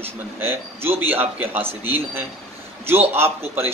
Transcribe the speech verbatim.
दुश्मन है, जो भी आपके हासिदीन हैं, जो आपको परेशान